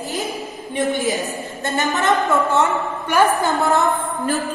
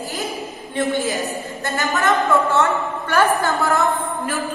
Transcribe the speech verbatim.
in nucleus. The number of proton plus number of neutrons